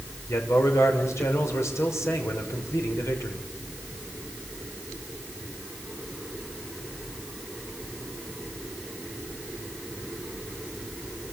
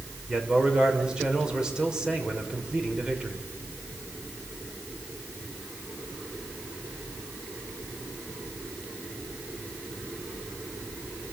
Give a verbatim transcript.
Yet Beauregard and his generals were still sanguine of completing the victory.